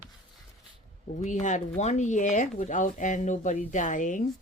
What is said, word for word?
We had one year without and nobody dying.